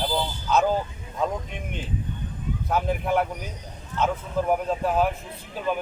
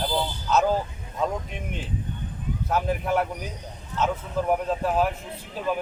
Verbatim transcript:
এবং আরও ভালো টিম নিয়ে সামনের খেলাগুলি আরও সুন্দরভাবে যাতে হয়, সুশৃঙ্খলভাবে